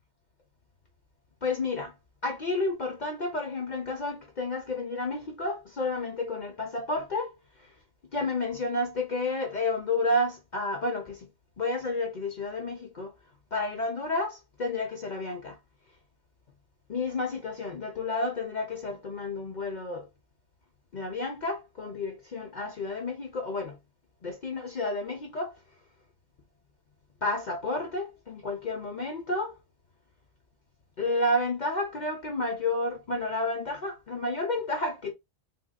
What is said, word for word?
Pues mira, aquí lo importante, por ejemplo, en caso de que tengas que venir a México, solamente con el pasaporte. Ya me mencionaste que de Honduras a, bueno, que si voy a salir aquí de Ciudad de México para ir a Honduras, tendría que ser Avianca. Misma situación, de tu lado tendría que ser tomando un vuelo de Avianca con dirección a Ciudad de México, o bueno, destino Ciudad de México, pasaporte en cualquier momento. La ventaja creo que mayor, bueno, la ventaja, la mayor ventaja que